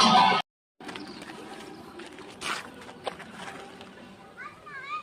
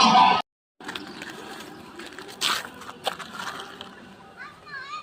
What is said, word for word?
(no speech)